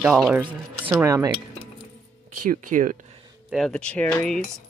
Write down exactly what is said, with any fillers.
dollars. Ceramic. Cute, cute. They have the cherries.